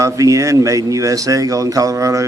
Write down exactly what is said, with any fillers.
V N, made in U S A, Golden, Colorado.